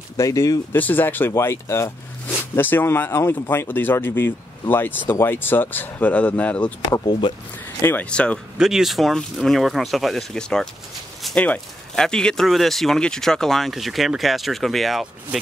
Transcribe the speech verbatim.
they do. This is actually white. Uh, that's the only my only complaint with these R G B lights. The white sucks, but other than that, it looks purple. But anyway, so good use for them when you're working on stuff like this to get started. Anyway, after you get through with this, you want to get your truck aligned because your camber caster is going to be out. Big